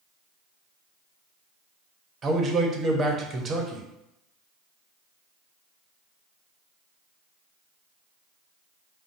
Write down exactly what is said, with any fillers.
How would you like to go back to Kentucky?